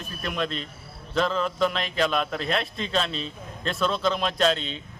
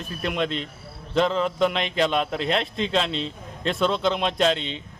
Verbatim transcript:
परिस्थितीमध्ये जर रद्द नाही केला तर ह्याच ठिकाणी हे सर्व कर्मचारी